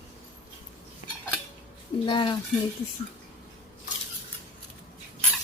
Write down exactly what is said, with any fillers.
দাঁড়াও দিতেছি।